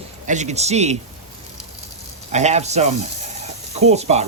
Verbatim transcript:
as you can see, I have some cool spot